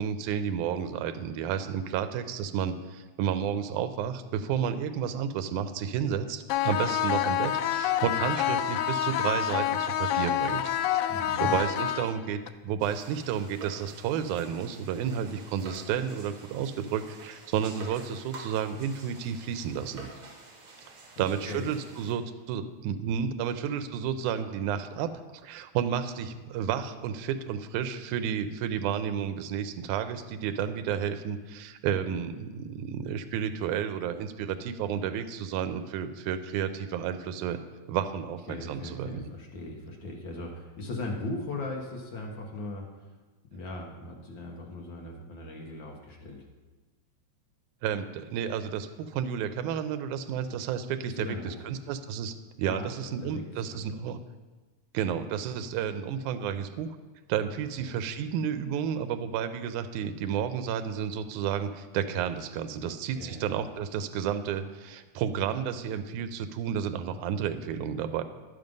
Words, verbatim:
zählen die Morgenseiten. Die heißen im Klartext, dass man, wenn man morgens aufwacht, bevor man irgendwas anderes macht, sich hinsetzt, am besten noch im Bett, und handschriftlich bis zu drei Seiten zu Papier bringt. Wobei es nicht darum geht, wobei es nicht darum geht, dass das toll sein muss oder inhaltlich konsistent oder gut ausgedrückt, sondern du sollst es sozusagen intuitiv fließen lassen. Damit schüttelst du, so, damit schüttelst du sozusagen die Nacht ab und machst dich wach und fit und frisch für die, für die Wahrnehmung des nächsten Tages, die dir dann wieder helfen, ähm, spirituell oder inspirativ auch unterwegs zu sein und für, für kreative Einflüsse wach und aufmerksam okay, zu werden. Verstehe ich, verstehe ich. Also ist das ein Buch oder ist es einfach nur, ja, hat sie da einfach nur so eine, eine Regel aufgestellt? Ähm, nee, also das Buch von Julia Cameron, wenn du das meinst, das heißt wirklich Der Weg des Künstlers. Das ist, ja, das ist ein, das ist ein, genau, das ist ein umfangreiches Buch. Da empfiehlt sie verschiedene Übungen, aber wobei, wie gesagt, die, die Morgenseiten sind sozusagen der Kern des Ganzen. Das zieht sich dann auch das, das gesamte Programm, das sie empfiehlt zu tun. Da sind auch noch andere Empfehlungen dabei.